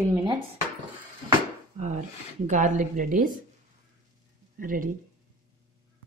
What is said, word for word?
fifteen minutes our garlic bread is ready.